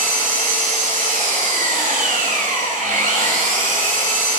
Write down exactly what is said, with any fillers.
(no speech)